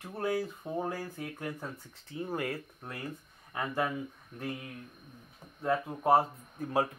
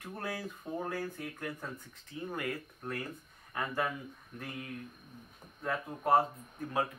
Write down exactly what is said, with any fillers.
two lanes, four lanes, eight lanes and sixteen lanes, and then the that will cause the multi